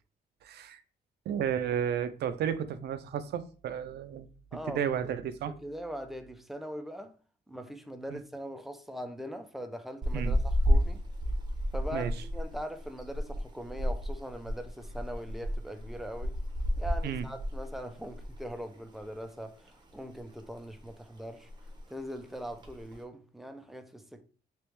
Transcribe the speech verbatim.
آه، انت قلت لي كنت في مدرسة خاصة في في ابتدائي اه، في واعدادي، في صح؟ ابتدائي واعدادي. في ثانوي بقى مفيش مدارس مم. ثانوي خاصة عندنا، فدخلت مدرسة مم. حكومي. فبقى ماشي. الدنيا انت عارف، في المدارس الحكومية وخصوصا المدارس الثانوي اللي هي بتبقى كبيرة قوي، يعني مم. ساعات مثلا ممكن تهرب من المدرسة، ممكن تطنش ما تحضرش، تنزل تلعب طول اليوم، يعني حاجات في السكة.